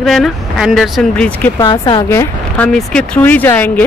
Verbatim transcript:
ना Anderson bridge के पास आ गए, हम इसके थ्रू ही जाएंगे।